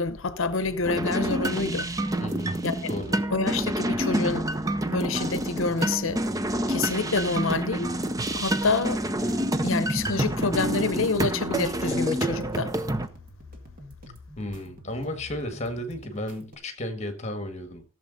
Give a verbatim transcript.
Hatta böyle görevler zorunluydu. Yani o yaştaki bir çocuğun böyle şiddeti görmesi kesinlikle normal değil. Hatta yani psikolojik problemlere bile yol açabilir düzgün bir çocukta. Hmm. Ama bak şöyle sen dedin ki ben küçükken G T A oynuyordum.